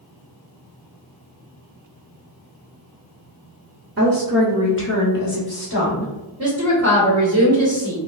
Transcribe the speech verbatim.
Alice Gregory turned as if stung. Mister Mercado resumed his seat